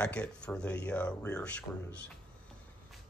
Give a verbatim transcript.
bracket for the uh, rear screws.